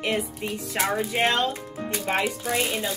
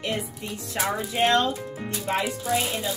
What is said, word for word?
is the shower gel, the body spray in the